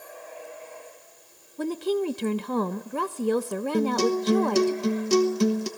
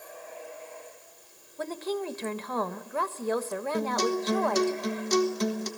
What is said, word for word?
When the king returned home, Graciosa ran out with joy.